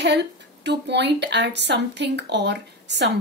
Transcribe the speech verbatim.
help to point at something or someone.